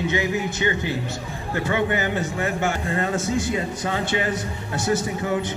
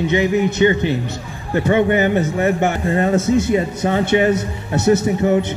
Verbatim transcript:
J V cheer teams. The program is led by Alicia Sanchez, assistant coach.